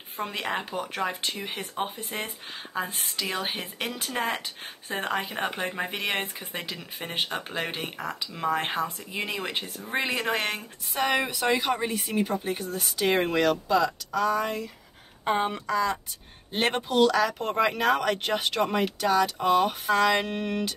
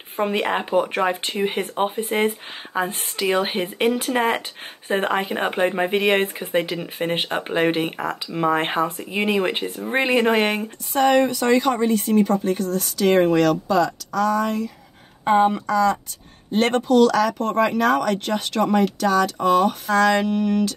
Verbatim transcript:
from the airport drive to his offices and steal his internet so that I can upload my videos, because they didn't finish uploading at my house at uni, which is really annoying. So, sorry you can't really see me properly because of the steering wheel, but I am at Liverpool airport right now. I just dropped my dad off and